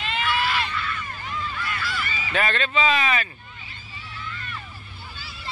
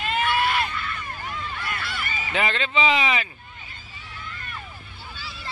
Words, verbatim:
Dah ke depan.